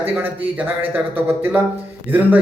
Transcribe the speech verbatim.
ಜಾತಿ ಗಣತಿ ಜನಗಣತಿ ಆಗುತ್ತೋ ಗೊತ್ತಿಲ್ಲ. ಇದರಿಂದ